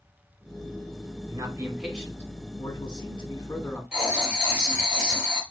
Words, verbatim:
Do not be impatient, for it will seem to be further up.